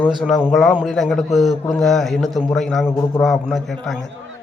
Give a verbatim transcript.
சொன்னாங்க, உங்களால் முடியல எங்கிட்ட கொடுங்க, எண்ணூற்றம்பது ரூபாய்க்கு நாங்கள் கொடுக்குறோம் அப்படின்னா கேட்டாங்க.